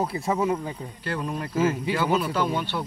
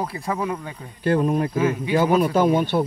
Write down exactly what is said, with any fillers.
Oke, sabon nak kre. Ke unung nak kre. Dia abon utang one so.